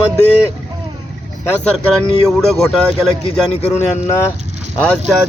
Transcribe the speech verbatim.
मध्ये ह्या सरकारांनी एवढं घोटाळा केला की जेणेकरून यांना आज त्या